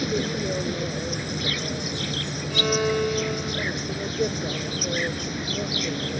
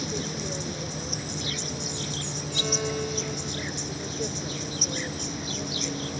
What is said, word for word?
(no speech)